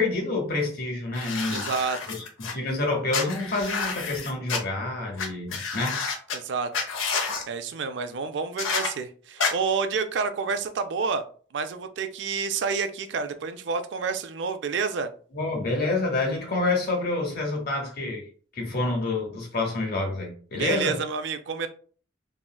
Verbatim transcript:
perdido o prestígio, né? Exato. Os times europeus não faziam muita questão de jogar, de, né? Exato. É isso mesmo, mas vamos, vamos ver o que vai ser. Ô, Diego, cara, a conversa tá boa, mas eu vou ter que sair aqui, cara. Depois a gente volta e conversa de novo, beleza? Bom, beleza, daí a gente conversa sobre os resultados que, que foram do, dos próximos jogos aí. Beleza? Beleza, meu amigo. Come...